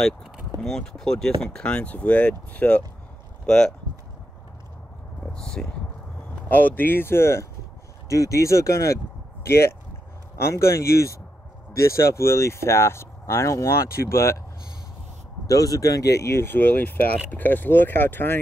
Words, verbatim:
like multiple different kinds of red. So, but let's see. Oh, these are, dude, these are gonna get, I'm gonna use this up really fast. I don't want to, but those are gonna get used really fast because look how tiny